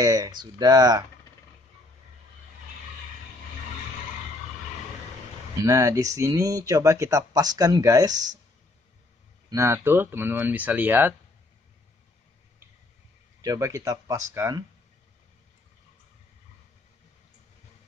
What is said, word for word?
Oke, sudah. Nah, di sini coba kita paskan, guys. Nah, tuh teman-teman bisa lihat. Coba kita paskan.